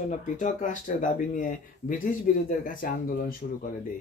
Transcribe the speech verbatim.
পৃথক রাষ্ট্রের দাবি নিয়ে ব্রিটিশ বিরোধীদের কাছে আন্দোলন শুরু করে দেয়।